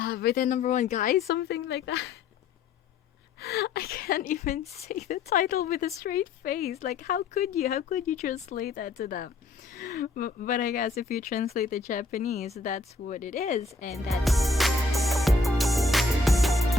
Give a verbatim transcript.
uh, Britain number one guys, something like that. I can't even say the title with a straight face. Like, how could you? How could you translate that to them? But, but I guess if you translate the Japanese, that's what it is, and that's